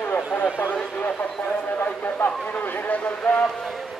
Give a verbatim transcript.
Como poderia passar na Itaquira, o Gilberto